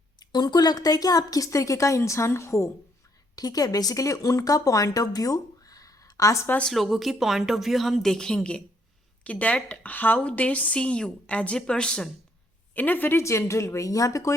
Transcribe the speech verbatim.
उनको लगता है कि आप किस तरीके का इंसान हो, ठीक है। बेसिकली उनका पॉइंट ऑफ व्यू, आसपास लोगों की पॉइंट ऑफ व्यू हम देखेंगे कि that how they C you as a person in a very general वे। यहाँ पे कोई